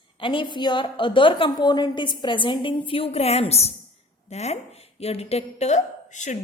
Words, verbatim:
And if your other component is present in few grams, then your detector should